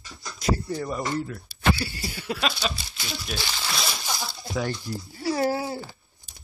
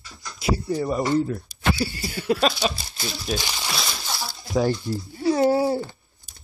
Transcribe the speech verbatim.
Kick me in my wiener. Thank you. Yeah.